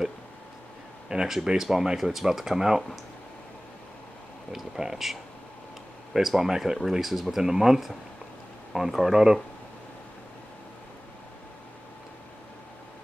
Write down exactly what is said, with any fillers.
And actually Baseball Immaculate's about to come out. There's the patch. Baseball Immaculate releases within a month on Card Auto.